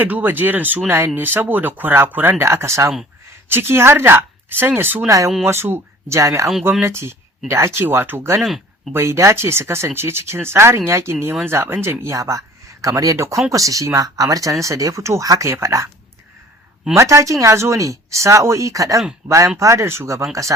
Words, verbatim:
duba jerin sunayen ne saboda kurakuran da aka samu, ciki har da sanya sunayen wasu jami'an gwamnati da ake wato ganin bai dace su kasance cikin tsarin yakin neman zaben jam'iyya ba, kamar yadda Kwankwaso shi ma a martaninsa da ya fito haka ya faɗa. Matakin ya zo ne sa'o'i kaɗan bayan fadar shugaban ƙasa